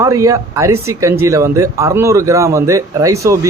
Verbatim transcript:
ஆரிய அரிசி கஞ்சியில் வந்து அறுநூறு கிராம் வந்து ரைசோபி